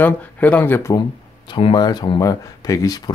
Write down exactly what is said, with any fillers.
해당 제품 정말 정말 백이십 퍼센트